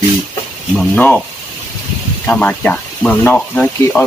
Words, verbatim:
ปีเมืองนอกถ้ามาจากเมืองนอกนั่นคือ